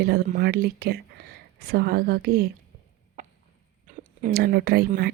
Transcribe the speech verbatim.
ಇಲ್ಲ ಅದು ಮಾಡಲಿಕ್ಕೆ. ಸೊ ಹಾಗಾಗಿ ನಾನು ಟ್ರೈ ಮಾಡಿ